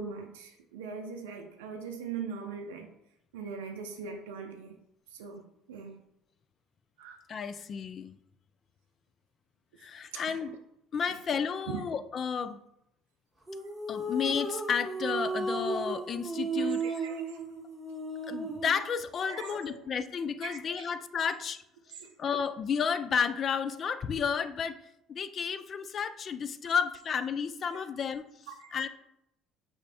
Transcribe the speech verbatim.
much. There was just like I was just in a normal bed and then I just slept all day. So yeah. I see. And my fellow uh, uh, mates at uh, the institute, that was all the more depressing because they had such uh, weird backgrounds, not weird, but they came from such disturbed families, some of them. And